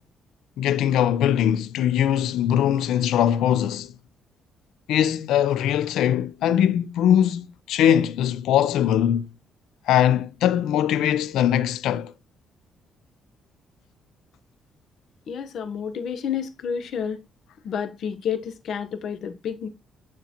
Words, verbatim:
Getting our buildings to use brooms instead of hoses is a real save, and it proves change is possible, and that motivates the next step. Yes, our motivation is crucial, but we get scared by the big